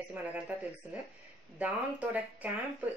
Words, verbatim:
మనకంతా తెలుసును దాంతో క్యాంప్